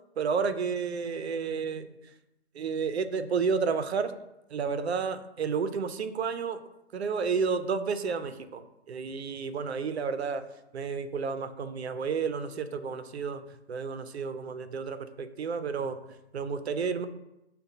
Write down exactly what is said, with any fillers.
pero ahora que eh, eh, he podido trabajar, la verdad, en los últimos cinco años, creo, he ido dos veces a México. Y bueno, ahí la verdad me he vinculado más con mi abuelo, ¿no es cierto? Conocido, lo he conocido como desde otra perspectiva, pero, pero me gustaría ir